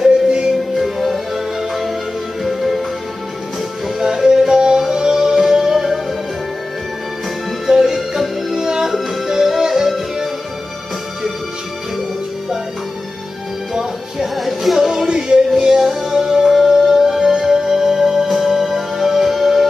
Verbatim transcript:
叫你的名。